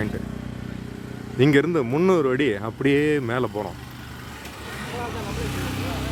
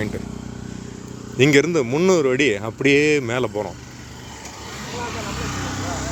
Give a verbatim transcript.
இங்கேருந்து முந்நூறு அடி அப்படியே மேலே போகிறோம்.